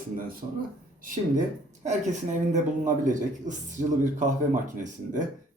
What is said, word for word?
sonra şimdi herkesin evinde bulunabilecek ısıtıcılı bir kahve makinesinde